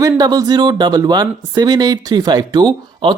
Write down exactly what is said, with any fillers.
seven zero zero one one seven eight three five two